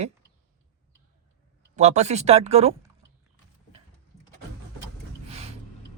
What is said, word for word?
वापस स्टार्ट करूं?